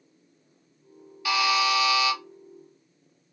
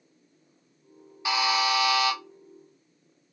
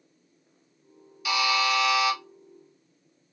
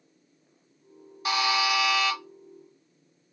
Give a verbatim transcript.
(no speech)